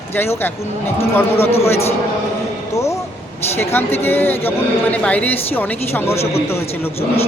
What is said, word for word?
যাই হোক এখন একটু কর্মরত হয়েছি। তো সেখান থেকে যখন মানে বাইরে এসেছি অনেকই সংঘর্ষ করতে হয়েছে লোকজনের